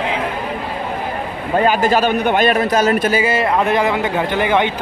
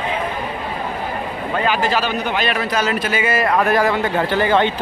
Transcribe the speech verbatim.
भाई आधे ज़्यादा बंदे तो भाई एडवेंचर आइलैंड चले गए, आधे ज़्यादा बंदे घर चले गए भाई।